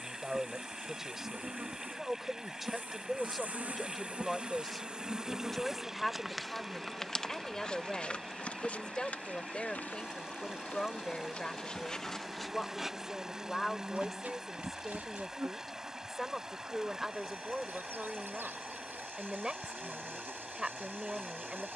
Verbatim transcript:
baronet piteously. How can you tempt a more southern gentleman like this? If Joyce had happened to come in any other way, it is doubtful if their acquaintance would have grown very rapidly. What with the sound of loud voices and stamping of feet, some of the crew and others aboard were hurrying up, and the next moment, Captain Manley and the